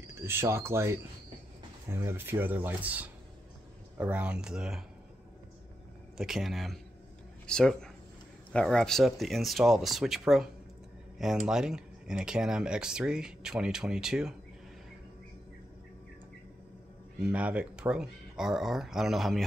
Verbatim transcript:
shock light, and we have a few other lights around the, the Can-Am. So that wraps up the install of a Switch Pro and lighting in a Can-Am X three twenty twenty-two Mavic Pro R R. I don't know how many